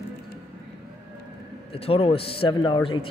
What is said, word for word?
The total was seven dollars and eighteen